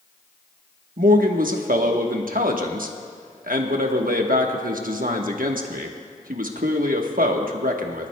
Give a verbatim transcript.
Morgan was a fellow of intelligence, and whatever lay back of his designs against me, he was clearly a foe to reckon with.